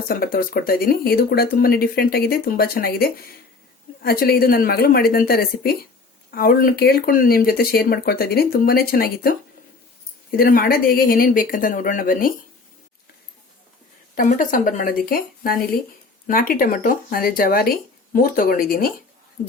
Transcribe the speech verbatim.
ಸಾಂಬಾರ್ ತೋರಿಸ್ಕೊಡ್ತಾ ಇದ್ದೀನಿ. ಇದು ಕೂಡ ತುಂಬಾನೇ ಡಿಫ್ರೆಂಟ್ ಆಗಿದೆ, ತುಂಬಾ ಚೆನ್ನಾಗಿದೆ. ಆಕ್ಚುಲಿ ಇದು ನನ್ನ ಮಗಳು ಮಾಡಿದಂತ ರೆಸಿಪಿ, ಅವಳನ್ನ ಕೇಳ್ಕೊಂಡು ನಿಮ್ ಜೊತೆ ಶೇರ್ ಮಾಡ್ಕೊಳ್ತಾ ಇದ್ದೀನಿ. ತುಂಬಾನೇ ಚೆನ್ನಾಗಿತ್ತು. ಇದನ್ನ ಮಾಡೋದು ಹೇಗೆ, ಏನೇನ್ ಬೇಕಂತ ನೋಡೋಣ ಬನ್ನಿ. ಟೊಮೊಟೊ ಸಾಂಬಾರ್ ಮಾಡೋದಕ್ಕೆ ನಾನಿಲ್ಲಿ ನಾಟಿ ಟೊಮೊಟೊ ಅಂದ್ರೆ ಜವಾರಿ ಮೂರ್ ತಗೊಂಡಿದ್ದೀನಿ.